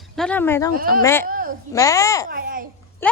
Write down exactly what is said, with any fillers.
แล้วทำไมต้องแม่แม่